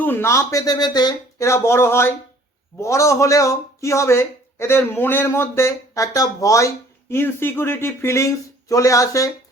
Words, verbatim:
না পেতে পেতে এরা বড় হয়। বড় হলেও কি হবে, এদের মনের মধ্যে একটা ভয়, ইনসিকিউরিটি ফিলিংস চলে আসে।